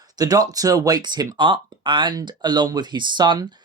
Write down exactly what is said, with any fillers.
The Doctor wakes him up and, along with his son,